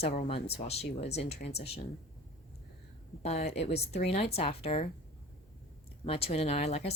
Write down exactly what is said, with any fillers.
several months while she was in transition. But it was three nights after my twin and I, like I